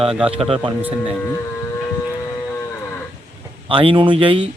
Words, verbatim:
গাছ কাটার পারমিশন নেয়নি। আইন অনুযায়ী